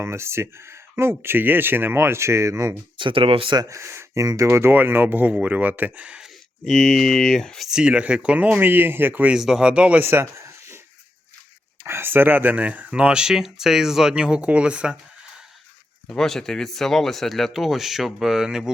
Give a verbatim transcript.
Ну, чи є, чи нема, чи, ну, це треба все індивідуально обговорювати. І в цілях економії, як ви і здогадалися, середини наші, це із заднього колеса, бачите, відсилалися для того, щоб не було